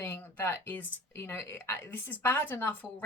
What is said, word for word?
that is, you know, this is bad enough already.